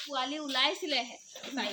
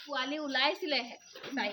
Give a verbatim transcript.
পোৱালি ওলাইছিলেহে